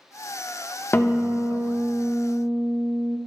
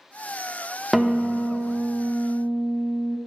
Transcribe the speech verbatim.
(no speech)